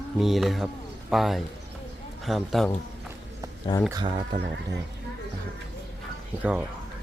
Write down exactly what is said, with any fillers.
มีเลยครับป้ายห้ามตั้งร้านค้าตลอดเลยนะครับนี่ก็